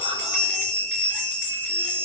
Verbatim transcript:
(no speech)